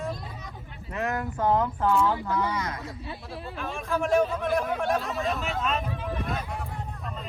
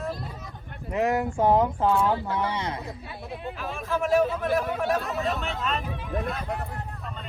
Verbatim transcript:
หนึ่งสองสามมาเอาเข้ามาเร็วเข้ามาเร็วเข้ามาเร็วเข้ามาเร็วไม่ทัน